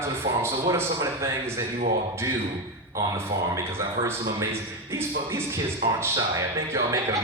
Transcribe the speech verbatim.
the farm. So what are some of the things that you all do on the farm? Because I've heard some amazing, these, these kids aren't shy. I think y'all make a